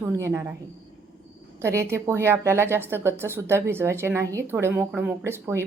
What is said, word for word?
धुवून घेणार आहे. तर येथे पोहे आपल्याला जास्त कच्चसुद्धा भिजवायचे नाही, थोडे मोकळे मोकळेच पोहे